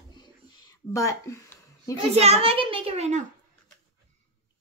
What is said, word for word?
But you can. Let's see if I can make it right now.